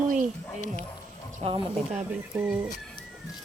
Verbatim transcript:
Uy. Ayun o. Baka matabi po.